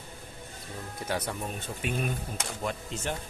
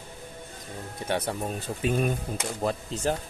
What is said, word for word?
So, kita sambung shopping untuk buat pizza.